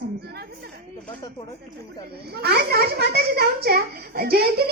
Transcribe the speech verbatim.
आज राजमाता जिजाऊंच्या जयंती